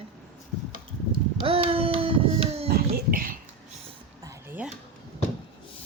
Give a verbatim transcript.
Balik. Balik ya.